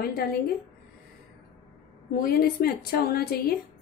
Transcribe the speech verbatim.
Oil डालेंगे। मोयन इसमें अच्छा होना चाहिए,